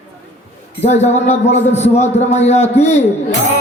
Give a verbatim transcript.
জয় জগন্নাথ বলদেব সুভদ্রা মাইয়া কি।